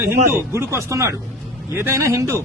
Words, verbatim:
హిందూ గుడికి వస్తున్నాడు, ఏదైనా హిందూ